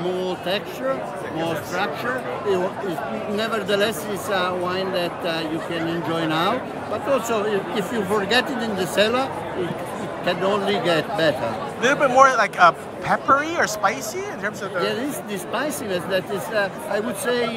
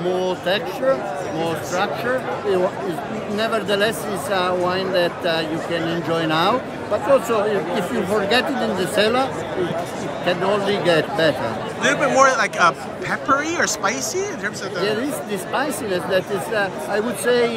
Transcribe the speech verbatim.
More texture, more structure. It is, nevertheless, it's a wine that uh, you can enjoy now. But also, if, if you forget it in the cellar, it, it can only get better. A little bit more like uh, peppery or spicy in terms of the... There is the spiciness that is, uh, I would say,